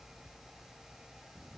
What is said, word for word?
(no speech)